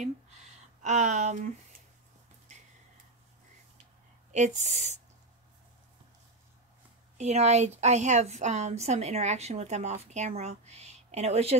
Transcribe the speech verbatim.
Um, it's, you know, I, I have um, some interaction with them off camera, and it was just